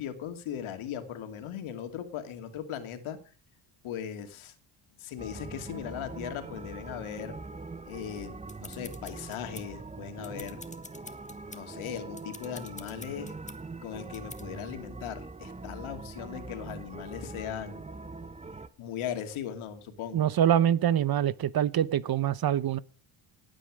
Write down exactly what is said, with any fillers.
yo consideraría, por lo menos en el otro, pa- en el otro planeta, pues si me dices que es similar a la Tierra, pues deben haber, eh, no sé, paisajes, pueden haber, no sé, algún tipo de animales con el que me pudiera alimentar. Está la opción de que los animales sean muy agresivos, ¿no? No Supongo. solamente animales, ¿qué tal que te comas alguna?